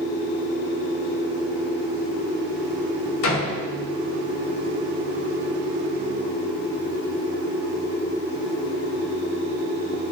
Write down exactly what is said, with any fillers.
(no speech)